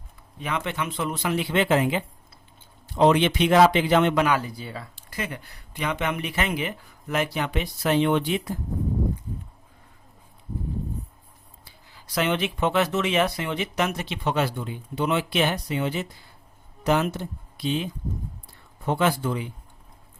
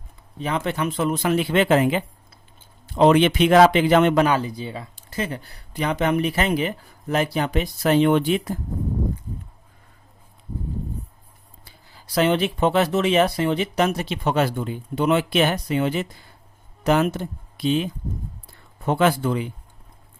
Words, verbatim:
यहाँ पे हम सॉल्यूशन लिखवे करेंगे और ये फिगर आप एग्जाम में बना लीजिएगा, ठीक है। तो यहाँ पे हम लिखेंगे लाइक यहाँ पे संयोजित संयोजित फोकस दूरी या संयोजित तंत्र की फोकस दूरी, दोनों एक क्या है, संयोजित तंत्र की फोकस दूरी,